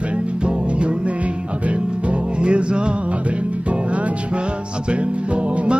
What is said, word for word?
been born. Your name I've been born. Is on. I've been born. I trust. I've been born. My